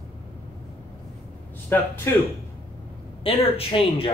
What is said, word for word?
Step two, interchange